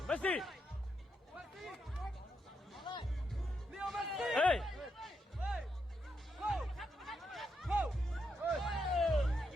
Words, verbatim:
Messi. Hey.